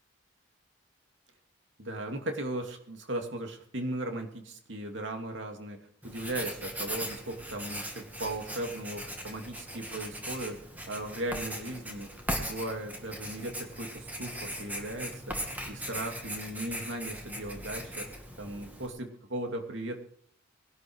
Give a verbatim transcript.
Да, ну, хотя вот ш с когда смотришь фильмы романтические, драмы разные, удивляешься от того, насколько там всё по-волшебному, по-магически происходит, а в реальной жизни бывает даже нередко какой-то ступор появляется, и страх, и незнание, что делать дальше. Там после какого-то привет